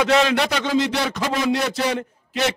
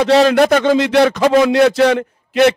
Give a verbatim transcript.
নেতাকর্মীদের খবর নিয়েছেন কে